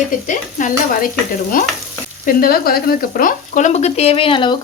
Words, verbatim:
சேர்த்துட்டு நல்லா வதக்கி விட்டுடுவோம். இந்த அளவுக்கு வதக்கினதுக்கப்புறம் குழம்புக்கு தேவையான அளவுக்கு